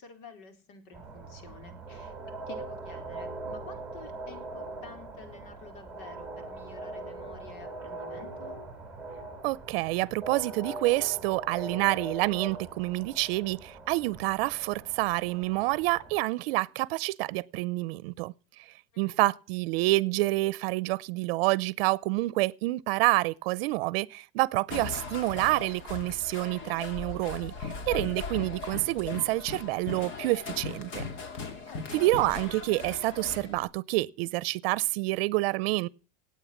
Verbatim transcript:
cervello è sempre in funzione. Ti devo chiedere, ma quanto è importante allenarlo davvero per migliorare memoria e apprendimento? Ok, a proposito di questo, allenare la mente, come mi dicevi, aiuta a rafforzare memoria e anche la capacità di apprendimento. Infatti, leggere, fare giochi di logica o comunque imparare cose nuove va proprio a stimolare le connessioni tra i neuroni e rende quindi di conseguenza il cervello più efficiente. Ti dirò anche che è stato osservato che esercitarsi regolarmente